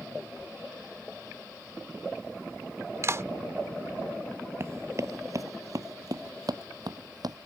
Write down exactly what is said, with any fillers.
(no speech)